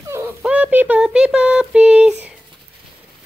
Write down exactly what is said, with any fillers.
Puppy, puppy, puppies.